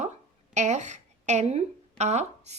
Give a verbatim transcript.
R M A